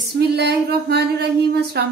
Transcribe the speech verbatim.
बिस्मिल्लाहिर्रहमानिर्रहीम। अस्सलाम